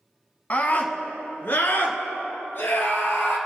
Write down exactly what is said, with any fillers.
Ah! Ah! Ah!